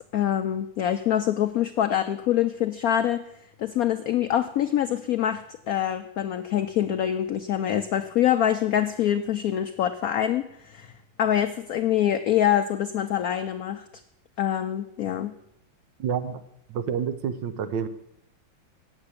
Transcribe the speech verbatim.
Ähm, ja, ich finde auch so Gruppensportarten cool und ich finde es schade, dass man das irgendwie oft nicht mehr so viel macht, äh, wenn man kein Kind oder Jugendlicher mehr ist. Weil früher war ich in ganz vielen verschiedenen Sportvereinen, aber jetzt ist es irgendwie eher so, dass man es alleine macht. Ähm, ja. Ja, das ändert sich und da gebe